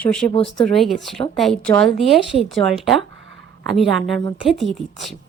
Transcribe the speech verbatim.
সর্ষে পোস্ত রয়ে গেছিলো, তাই জল দিয়ে সেই জলটা আমি রান্নার মধ্যে দিয়ে দিচ্ছি।